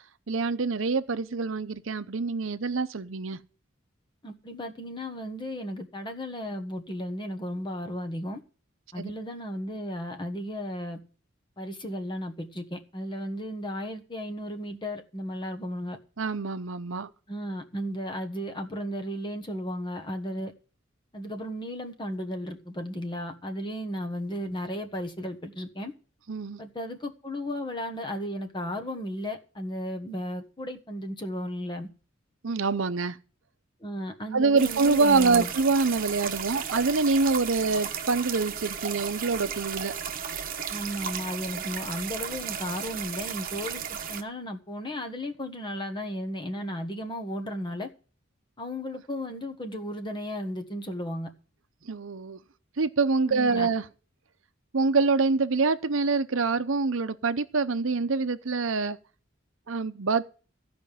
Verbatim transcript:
விளையாண்டு நெறைய பரிசுகள் வாங்கியிருக்கேன் அப்படின்னு நீங்க எதெல்லாம் சொல்வீங்க? அப்படி பார்த்தீங்கன்னா வந்து, எனக்கு தடகள போட்டியில வந்து எனக்கு ரொம்ப ஆர்வம் அதிகம். சரி. அதில தான் நான் வந்து அ அதிக பரிசுகள்லாம் நான் பெற்றிருக்கேன். அதில வந்து இந்த ஆயிரத்தி ஐநூறு மீட்டர் இந்த மாரிலாம் இருக்கும் பாருங்க. ஆமாமாமா. ஆ அந்த அது அப்புறம் இந்த ரிலேன்னு சொல்லுவாங்க. அது அதுக்கப்புறம் நீளம் தாண்டுதல் இருக்கு பார்த்தீங்களா? அதுலயும் நான் வந்து நெறைய பரிசுகள் பெற்றிருக்கேன். ம். பத்தாததுக்கு குழுவா விளையாண்டு அது எனக்கு ஆர்வம் இல்ல. அந்த ப கூடைப்பந்துன்னு சொல்லுவாங்கல்ல. ம். ஆமாங்க. அ அந்த அது ஒரு இதுல வந்து குழுவா குழுவா நம்ம விளையாடுவோம். அதுல நீங்க ஒரு பங்கு வகிச்சிருக்கீங்க உங்களோட குழுவுல. ஆமா, ஆமா. அது எனக்கு மொ அந்த அளவு எனக்கு ஆர்வம் இல்ல. என் தோழி கூப்ட்டனால நான் போனேன். அதுலயும் கொஞ்சம் நல்லா தான் இருந்தேன். ஏன்னா நான் அதிகமா ஓடுறனால, அவங்களுக்கும் வந்து கொஞ்சம் உறுதுணையா இருந்துச்சுன்னு சொல்லுவாங்க. ஓ! இப்ப உங்க ம். உங்களோட இந்த விளையாட்டு மேல இருக்கிற ஆர்வம் உங்களோட படிப்ப வந்து எந்த விதத்துல அ பாத்